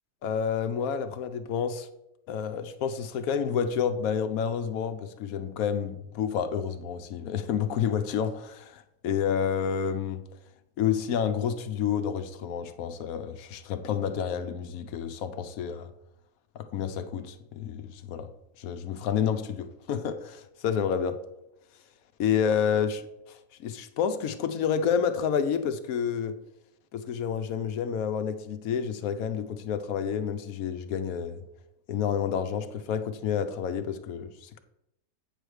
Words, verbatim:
Euh, moi, la première dépense, euh, je pense que ce serait quand même une voiture, mal- malheureusement, parce que j'aime quand même beaucoup, enfin heureusement aussi, mais j'aime beaucoup les voitures. Et, euh, et aussi un gros studio d'enregistrement, je pense. Euh, j'achèterais plein de matériel de musique euh, sans penser à, à combien ça coûte. Et je- voilà, je, je me ferai un énorme studio. Ça, j'aimerais bien. Et euh, je, je je pense que je continuerai quand même à travailler parce que, parce que j'aime, j'aime, j'aime avoir une activité. J'essaierai quand même de continuer à travailler, même si j'ai- je gagne euh, énormément d'argent. Je préférerais continuer à travailler parce que je sais que